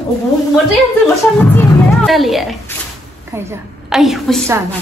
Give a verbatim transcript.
我不，我这样子我上不去呀。这里看一下，哎呀，不行了。